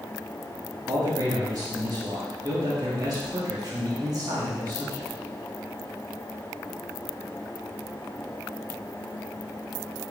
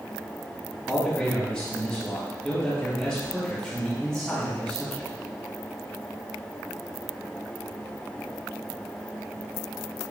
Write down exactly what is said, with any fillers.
All the great artists in this walk build up their best portraits from the inside of their subject.